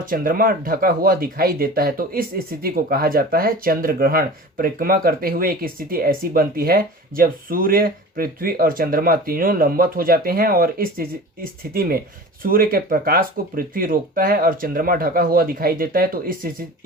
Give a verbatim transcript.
चंद्रमा ढका हुआ दिखाई देता है तो इस स्थिति को कहा जाता है चंद्र ग्रहण। परिक्रमा करते हुए एक स्थिति ऐसी बनती है जब सूर्य, पृथ्वी और चंद्रमा तीनों लंबवत हो जाते हैं और इस स्थिति में सूर्य के प्रकाश को पृथ्वी रोकता है और चंद्रमा ढका हुआ दिखाई देता है। तो इस